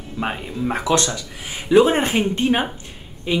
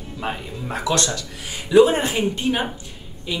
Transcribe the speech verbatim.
más cosas. Luego en Argentina